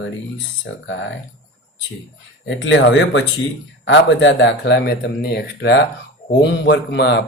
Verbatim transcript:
કરી શકાય છે। એટલે હવે પછી આ બધા દાખલા મેં તમને એક્સ્ટ્રા હોમવર્કમાં